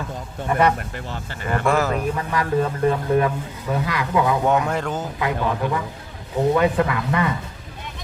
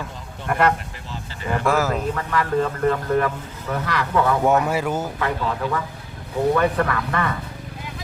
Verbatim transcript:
นะครับเหมือนไปวอร์มสนามเบอร์สี่มันมาเลื่อมเลื่อมเลื่อมเบอร์ห้าเขาบอกเอาวอร์มให้รู้ไปก่อนแต่ว่าโอ้ไว้สนามหน้า